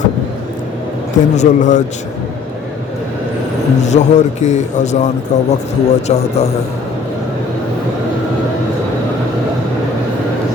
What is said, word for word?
तीन ज़ुल्हज ज़ोहर के अज़ान का वक्त हुआ चाहता है।